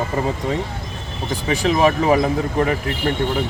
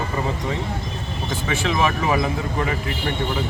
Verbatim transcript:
అప్రమత్తమై ఒక స్పెషల్ వార్డులో వాళ్ళందరికీ కూడా ట్రీట్మెంట్ ఇవ్వడం